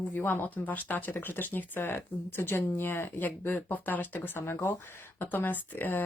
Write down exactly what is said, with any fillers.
mówiłam o tym warsztacie, także też nie chcę codziennie jakby powtarzać tego samego. Natomiast